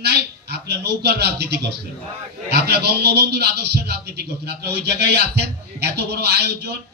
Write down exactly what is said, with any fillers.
নাই আপনারা নৌকার রাজনীতি করছেন, আপনারা বঙ্গবন্ধুর আদর্শের রাজনীতি করছেন, আপনারা ওই জায়গায় আছেন। এত বড় আয়োজন,